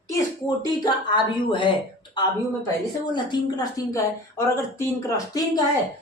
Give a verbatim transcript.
किस कोटि का आव्यूह है? तो आव्यूह में पहले से वो तीन क्रॉस तीन का है, और अगर तीन क्रॉस तीन का है